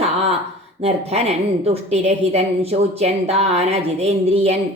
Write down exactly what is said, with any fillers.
താ നിർധനൻ തുഷ്ടിരഹിതൻ ശോച്യൻ താനജിതേന്ദ്രിയൻ